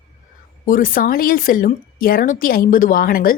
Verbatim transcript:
ஒரு சாலையில் செல்லும் இருநூத்தி ஐம்பது வாகனங்கள்